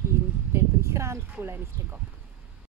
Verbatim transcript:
in tem prihrankov, lenih tegob.